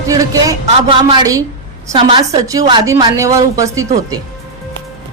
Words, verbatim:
तिडके, अभामाळी समाज सचिव आदी मान्यवर उपस्थित होते.